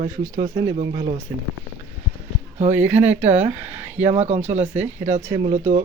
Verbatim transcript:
সবাই সুস্থ আছেন এবং ভালো আছেন। তো এখানে একটা ইয়ামা কনসোল আছে, এটা হচ্ছে মূলত